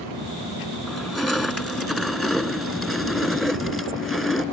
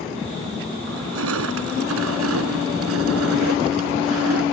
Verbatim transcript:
(no speech)